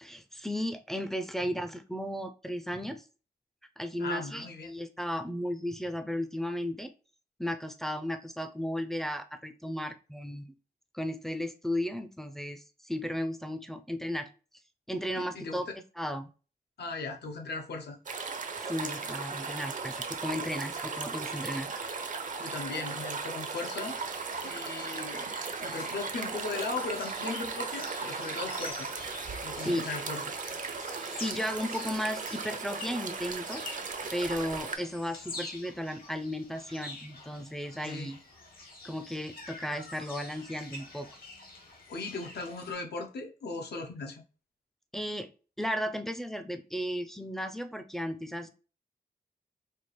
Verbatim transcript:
Sí, empecé a ir hace como tres años al Ah, gimnasio muy bien. y estaba muy juiciosa, pero últimamente me ha costado, me ha costado como volver a, a retomar con, con esto del estudio. Entonces, sí, pero me gusta mucho entrenar. Entreno más ¿Y que te todo gusta? pesado. Ah, ya, te gusta entrenar fuerza. Sí, me gusta entrenar fuerza. ¿Tú cómo entrenas o cómo te gusta entrenar? Yo también, me gusta con fuerza. Y hipertrofia un poco de lado, pero también hipertrofia, pero sobre todo fuerza. Me gusta mucho Sí, entrenar fuerza. sí, yo hago un poco más hipertrofia, intento, pero eso va súper sujeto a la alimentación. Entonces Sí. ahí como que toca estarlo balanceando un poco. Oye, ¿te gusta algún otro deporte o solo gimnasio? Eh, la verdad empecé a hacer de, eh, gimnasio porque antes